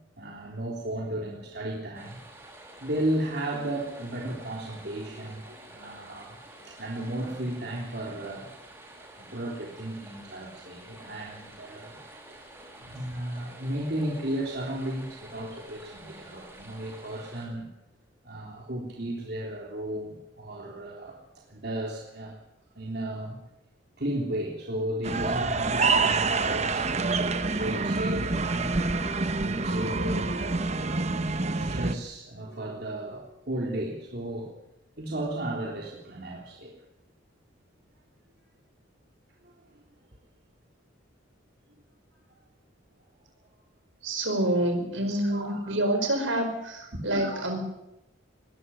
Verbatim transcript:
uh, no phone during study time, they'll have that better concentration uh, and more free time for uh, productive thinking, I would say. And uh, uh, maintaining clear surroundings, it also plays a major role. You know, a person uh, who keeps their room or uh, desk uh, in a clean way, so the environment uh, creates safe, uh, safe stress uh, for the whole day. So it's also another discipline, I would say. So mm, we also have like um,